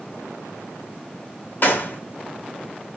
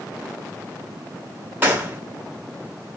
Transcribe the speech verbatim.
(no speech)